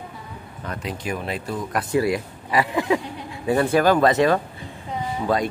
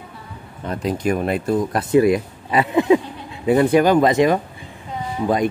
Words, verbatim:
Ah, thank you. Nah itu kasir ya. Dengan siapa? Mbak siapa? Mbak